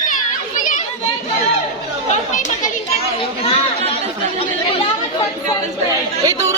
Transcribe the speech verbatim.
Ito